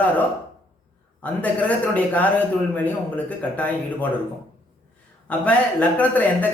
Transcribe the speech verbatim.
அந்த கிரகத்தினுடைய காரக தொழில் மேலேயும் உங்களுக்கு கட்டாயம் ஈடுபாடு இருக்கும். அப்போ லக்னத்தில் எந்த